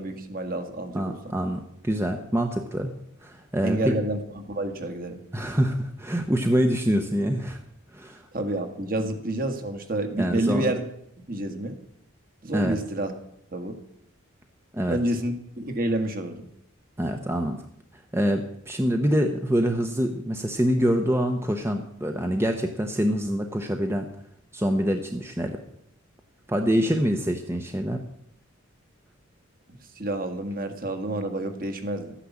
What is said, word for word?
büyük ihtimalle alacak olsam. Güzel, mantıklı. Ee, Engellerden sonra kolay uçar giderim. Uçmayı düşünüyorsun yani. Tabii atlayacağız, zıplayacağız sonuçta. Yani belli son... bir yerde gideceğiz mi? Zor evet. bir istirahat da bu. Evet. Öncesinde bir eğlenmiş oluruz. Evet, anladım. Ee, şimdi bir de böyle hızlı, mesela seni gördüğü an koşan, böyle hani gerçekten senin hızında koşabilen zombiler için düşünelim. Değişir miydi seçtiğin şeyler? Silah aldım, merti aldım, araba yok, değişmezdi.